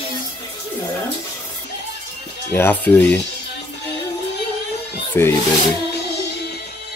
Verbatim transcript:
Yeah, I feel you. I feel you, baby.